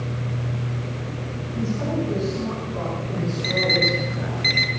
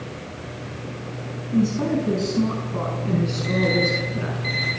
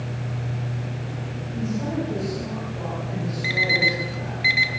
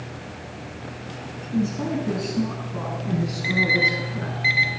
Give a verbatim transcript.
In spite of their smart clock and the spoilers of craft,